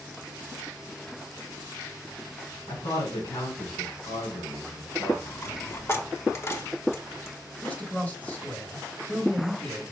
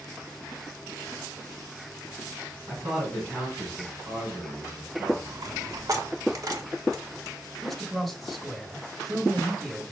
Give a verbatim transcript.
I thought of the Countess of Carbury. Just across the square, two men appeared.